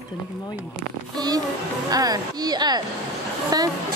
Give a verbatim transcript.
等那个猫影过去。一、二、一、二、三。